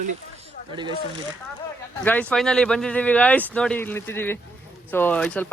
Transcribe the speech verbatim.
ನೋಡಿ guys, guys finally ಬಂದಿದ್ದೀವಿ guys. ನೋಡಿ ಇಲ್ಲಿ ನಿಂತಿದ್ದೀವಿ. ಸೊ ಸ್ವಲ್ಪ